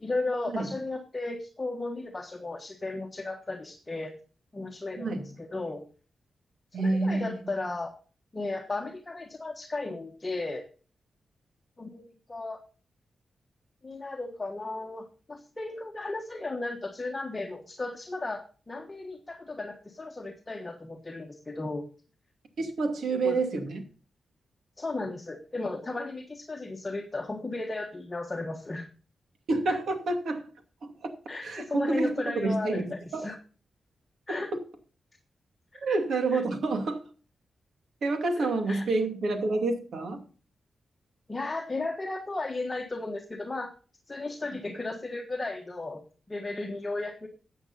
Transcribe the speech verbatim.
いろいろ場所によって気候も見る場所も自然も違ったりして楽しめるんですけど、それ以外だったら、ね、やっぱアメリカが一番近いんで、アメリカになるかな。まあ、スペイン語が話せるようになると中南米も、ちょっと私まだ南米に行ったことがなくて、そろそろ行きたいなと思ってるんですけど。メキシコは中米ですよね。そうなんです。でも、たまにメキシコ人にそれ言ったら北米だよって言い直されます。その辺のプライドはあるみたいです。なるほど。え、若さんはもうスペインペラペラですか？いやー、ペラペラとは言えないと思うんですけど、まあ、普通に一人で暮らせるぐらいのレベルにようやく